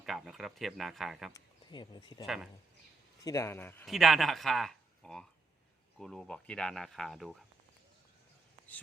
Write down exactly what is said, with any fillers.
กราบนะครับเทพนาคาครับเทพหรือธิดาใช่ไหมธิดานาคาธิดานาคาอ๋อกูรูบอกธิดานาคาดูครับ